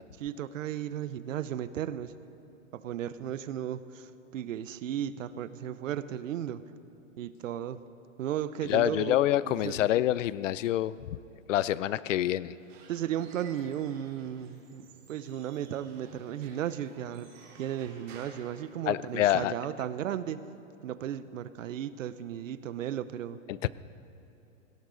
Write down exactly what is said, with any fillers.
Sí, toca ir al gimnasio, meternos, a ponernos uno piguecita, ponerse fuerte, lindo y todo. Uno Ya, yo ya queriendo voy a hacer. comenzar a ir al gimnasio la semana que viene. Este sería un plan mío, un- pues una meta, meterme en el gimnasio y quedar bien en el gimnasio, no así como Al- tan Vea, estallado, tan grande, no pues marcadito, definidito, melo, pero entre-